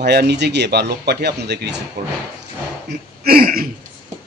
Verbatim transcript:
ভাইয়া নিজে গিয়ে বা লোক পাঠিয়ে আপনাদেরকে রিসিভ করবে।